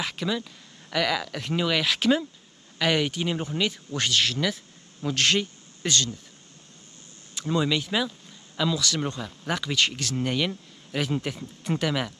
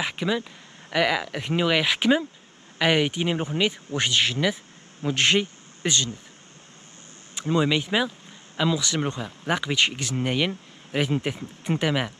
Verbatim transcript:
حكمان هني غير حكمم تيني ملوخ النيت واش الجنة مجشي الجنة. المهم يثمان أمغسل ملوخها لاقبيتش إكزناين راه تنتمع